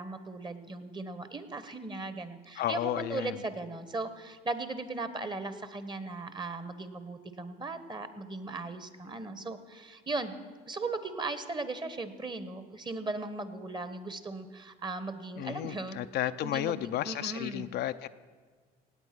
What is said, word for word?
matulad yung ginawa yung tatay niya nga gano'n, "Ayoko Oo, matulad ayan. sa gano'n." So, lagi ko din pinapaalala sa kanya na, ah, maging mabuti kang bata, maging maayos kang ano. So, yun, gusto ko maging maayos talaga siya siyempre 'no, sino ba namang magulang yung gustong, ah, maging alam mo Mm, yun, at, ah, hindi tumayo 'di maging ba sa sariling mm. paa.